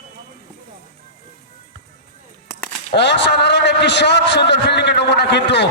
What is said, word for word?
অসাধারণ একটি শট, সুন্দর ফিল্ডিং এর নমুনা কিন্তু